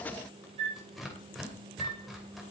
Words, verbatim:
(no speech)